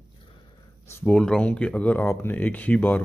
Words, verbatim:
बोल रहा हूँ कि अगर आपने एक ही बार